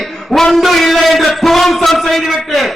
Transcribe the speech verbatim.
ஒன்றும் இல்லை என்று துவம்சம் செய்துவிட்டு